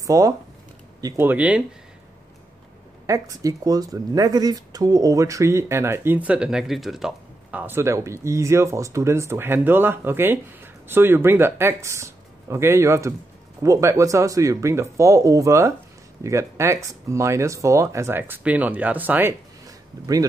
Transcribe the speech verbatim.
four equal again x equals to negative two over three, and I insert a negative to the top. Uh, so that will be easier for students to handle lah, okay? So you bring the x, okay, you have to work backwards, uh, so you bring the four over, you get x minus four as I explained on the other side. Bring the